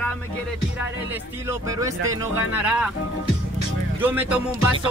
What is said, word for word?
Me quiere tirar el estilo, pero este no ganará. Yo me tomo un vaso